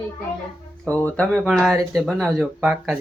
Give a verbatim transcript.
તો તમે પણ આ રીતે બનાવજો પાક્કા